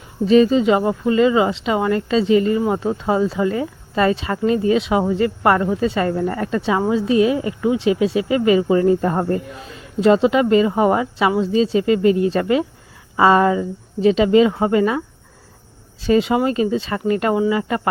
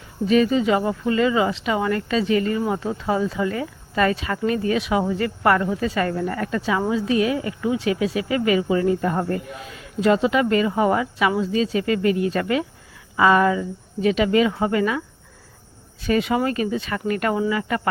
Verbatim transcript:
যেহেতু জবা ফুলের রসটা অনেকটা জেলির মতো থলথলে, তাই ছাঁকনি দিয়ে সহজে পার হতে চাইবে না। একটা চামচ দিয়ে একটু চেপে চেপে বের করে নিতে হবে। যতটা বের হওয়ার চামচ দিয়ে চেপে বেরিয়ে যাবে, আর যেটা বের হবে না সেই সময় কিন্তু ছাঁকনিটা অন্য একটা